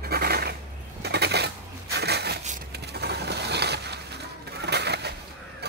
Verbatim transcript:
(no speech)